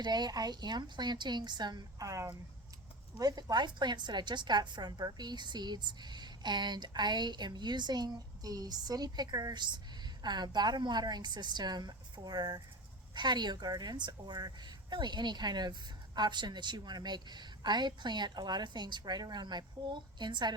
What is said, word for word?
Today I am planting some um, live, live plants that I just got from Burpee Seeds, and I am using the City Pickers uh, bottom watering system for patio gardens, or really any kind of option that you want to make. I plant a lot of things right around my pool, inside of